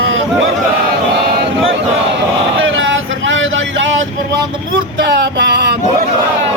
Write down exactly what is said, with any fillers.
ਮੁਰਦਾਬਾਦ ਮੁਰਦਾਬਾਦ। ਸਰਮਾਏਦਾਰੀ ਰਾਜ ਪ੍ਰਬੰਧ ਮੁਰਦਾਬਾਦ।